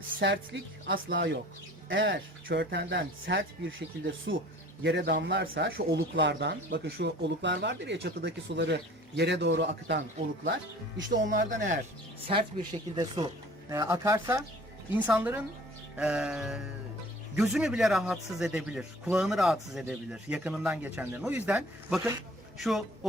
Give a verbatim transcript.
sertlik asla yok. Eğer çörtenden sert bir şekilde su yere damlarsa şu oluklardan, bakın şu oluklar vardır ya, çatıdaki suları yere doğru akıtan oluklar. İşte onlardan eğer sert bir şekilde su e, akarsa insanların e, gözünü bile rahatsız edebilir, kulağını rahatsız edebilir yakınından geçenlerin. O yüzden bakın şu